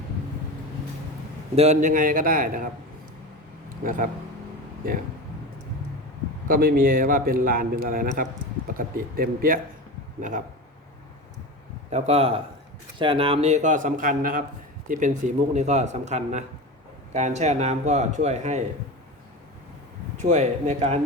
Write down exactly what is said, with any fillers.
เดินยังไงก็ได้นะครับนะครับเนี่ยก็ไม่มีว่าเป็นลานเป็นอะไรนะครับปกติเต็มเปี้ยนะครับแล้วก็แช่น้ำนี่ก็สำคัญนะครับที่เป็นสีมุกนี่ก็สำคัญนะการแช่น้ำก็ช่วยให้ช่วยในการ